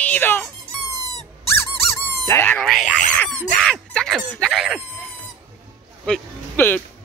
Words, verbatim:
nido. ¡Ya, ya, ya, ya! ¡Ya! ¡Sácalo! ¡Sácalo!